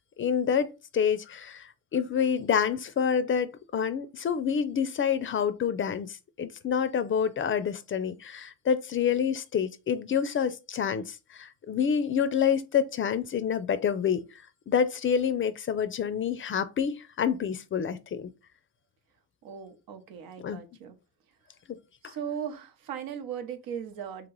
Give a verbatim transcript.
In that stage, if we dance for that one, so we decide how to dance. It's not about our destiny. That's really stage. It gives us chance. We utilize the chance in a better way. That's really makes our journey happy and peaceful, I think. Oh, okay, I Uh, got you. So, final verdict is uh,